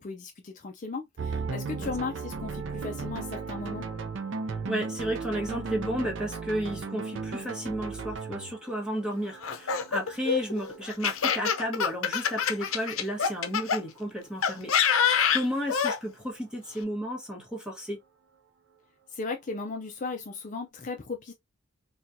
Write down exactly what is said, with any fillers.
pouvez discuter tranquillement. Est-ce que tu remarques s'ils se confient plus facilement à certains moments? Ouais, c'est vrai que ton exemple est bon bah, parce qu'il se confie plus facilement le soir, tu vois, surtout avant de dormir. Après, je me- j'ai remarqué qu'à table ou alors juste après l'école, là c'est un mur, il est complètement fermé. Comment est-ce que je peux profiter de ces moments sans trop forcer? C'est vrai que les moments du soir, ils sont souvent très propices